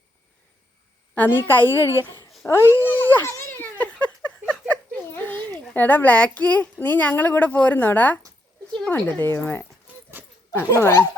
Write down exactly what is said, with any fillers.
ആ നീ കൈ കഴുകിയ എടാ ബ്ലാക്കി, നീ ഞങ്ങൾ കൂടെ പോരുന്നോടാ? ഓൻ്റെ ദൈവമേ. ആ